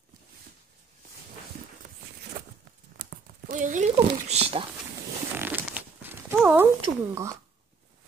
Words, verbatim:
어, 여기 읽어봅시다. 어, 어느 쪽인가?